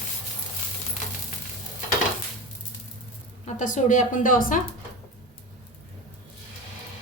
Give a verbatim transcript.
आता सोडूया आपण दवसा.